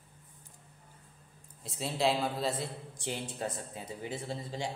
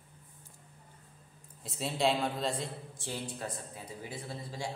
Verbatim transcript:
Screen time mode को कैसे change कर सकते हैं। तो वीडियो से करने से पहले